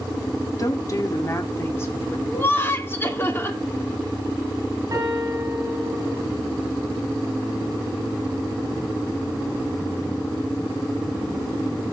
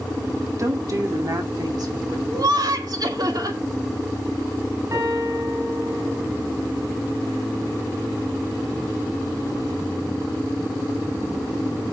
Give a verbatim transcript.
Don't do the map things. What?